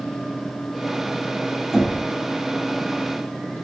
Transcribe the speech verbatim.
(no speech)